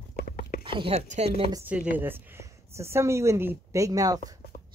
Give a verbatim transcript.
I have ten minutes to do this. So some of you in the Big Mouth